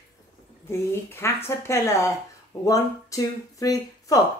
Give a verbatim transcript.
The caterpillar. One, two, three, four.